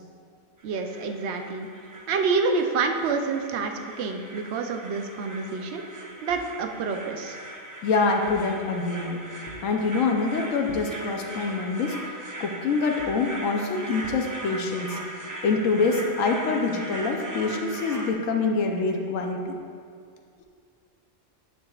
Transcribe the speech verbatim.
Yes, exactly. And even if one person starts cooking because of this conversation, that's a progress. Yeah, I couldn't agree more. And you know, another thought just crossed my mind is cooking at home also teaches patience. In today's hyper digital life, patience is becoming a rare quality.